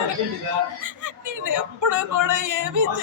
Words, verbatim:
నేను ఎప్పుడు కూడా ఏమి